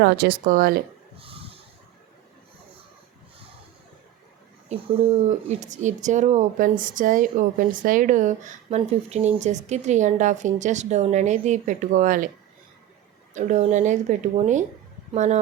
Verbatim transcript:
Draw చేసుకోవాలి. ఇప్పుడు it's ఇచ్చారు ఓపెన్ సైడ్ ఓపెన్ సైడ్ మనం ఫిఫ్టీన్ ఇంచెస్కి three and half inches down అనేది పెట్టుకోవాలి. డౌన్ అనేది పెట్టుకొని మనం